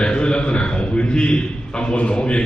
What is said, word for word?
แต่ด้วยลักษณะของพื้นที่ตำบลหนองเวียง